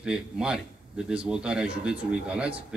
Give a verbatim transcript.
mari de dezvoltare a județului Galați.